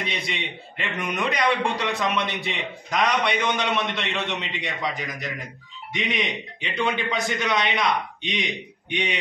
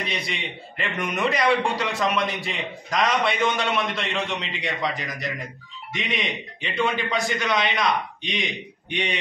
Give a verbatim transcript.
చేసి రేపు నూట యాభై బూతులకు సంబంధించి దాదాపు ఐదు వందల మందితో ఈరోజు మీటింగ్ ఏర్పాటు చేయడం జరిగినది. దీని ఎటువంటి పరిస్థితుల్లో అయినా ఈ ఈ